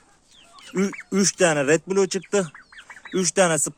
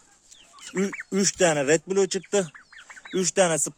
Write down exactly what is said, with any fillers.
üç tane Red Blue çıktı. üç tane